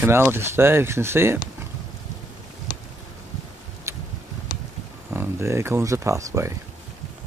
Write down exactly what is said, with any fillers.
Canal just there, you can see it. And there comes the pathway.